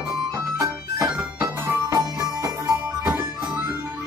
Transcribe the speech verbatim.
(no speech)